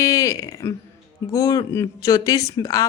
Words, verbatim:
ज्योतिष आप